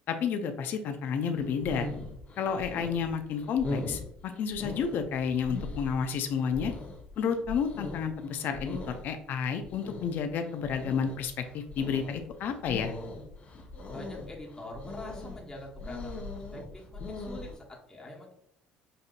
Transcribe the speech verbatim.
Tapi juga pasti tantangannya berbeda. Kalau A I-nya makin kompleks, Hmm. makin susah juga kayaknya untuk mengawasi semuanya. Menurut kamu tantangan terbesar editor A I untuk menjaga keberagaman perspektif di berita itu apa ya? Banyak editor merasa menjaga keberagaman perspektif makin sulit saat A I makin